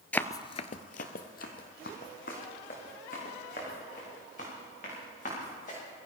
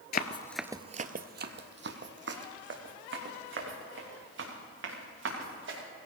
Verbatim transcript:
(no speech)